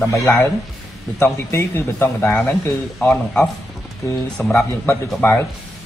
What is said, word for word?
đầm máy lái bê tông tí tí cứ bê tông cả đá nắng cứ on bằng off cứ sầm rạp những bất được có báo